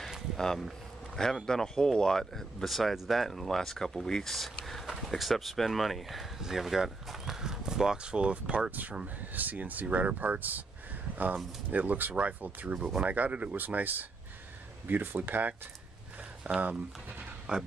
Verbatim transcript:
Um, I haven't done a whole lot besides that in the last couple weeks, except spend money. See, I've got a box full of parts from C N C Rider Parts. Um, it looks rifled through, but when I got it, it was nice, beautifully packed. Um,